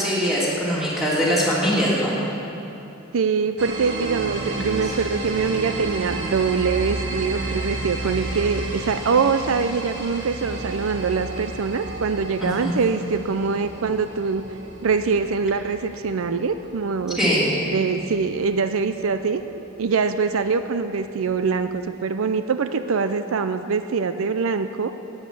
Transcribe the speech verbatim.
posibilidades económicas de las familias, ¿no? Sí, porque digamos, yo me acuerdo que mi amiga tenía doble vestido, el vestido con el que, esa, oh, ¿sabes? Ella como empezó saludando a las personas, cuando llegaban uh-huh. se vistió como de cuando tú recibes en la recepción a alguien, como sí. De, sí, ella se vistió así, y ya después salió con un vestido blanco súper bonito, porque todas estábamos vestidas de blanco,